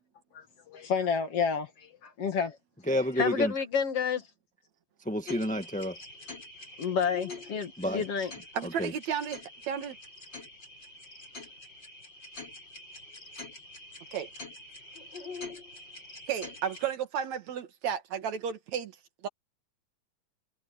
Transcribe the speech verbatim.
Find out, yeah. Okay. Okay, have a good have weekend. Have a good weekend, guys. So we'll see you tonight, Tara. Bye. See you, Bye. See you tonight. I'm okay. trying to get down to down to. Okay. Okay, I was going to go find my blue stats. I got to go to page.